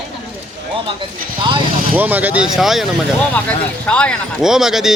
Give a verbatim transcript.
ஓம் அகதீஷாய நமக. ஓம் அகதீஷாய நமக. ஓம் அகதீஷாய நமக. ஓம் அகதீ